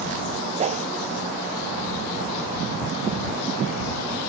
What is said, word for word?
(no speech)